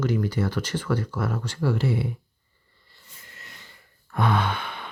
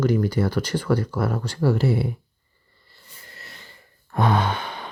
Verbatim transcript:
그림이 돼야 더 최소가 될 거라고 생각을 해. 아,